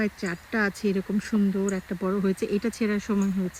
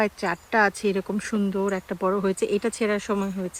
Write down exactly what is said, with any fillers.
চারটা আছে এরকম সুন্দর, একটা বড় হয়েছে, এটা ছেঁড়ার সময় হয়েছে।